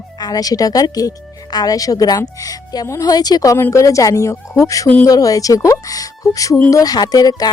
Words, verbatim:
আড়াইশো টাকার কেক, আড়াইশো গ্রাম। কেমন হয়েছে কমেন্ট করে জানিও। খুব সুন্দর হয়েছে গো, খুব সুন্দর হাতের কাজ।